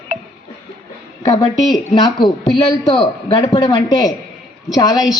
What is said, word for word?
కాబట్టి నాకు పిల్లలతో గడపడం అంటే చాలా ఇష్టం.